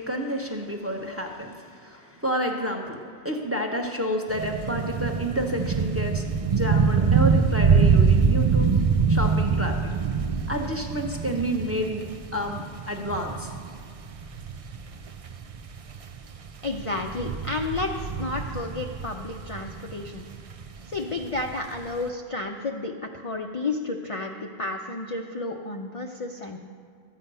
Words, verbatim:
condition before it happens. For example, if data shows that a particular intersection gets jammed every Friday evening due to shopping traffic, adjustments can be made in um, advance. Exactly. And let's not forget public transportation. See, big data allows transit the authorities to track the passenger flow on buses and